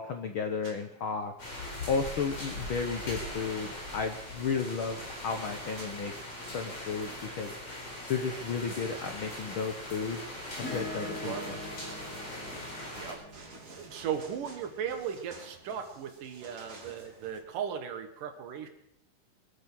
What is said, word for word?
come together and talk. Also eat very good food. I really love how my family makes certain foods because they're just really good at making those foods compared to the blood ones. So who in your family gets stuck with the, uh, the, the culinary preparation?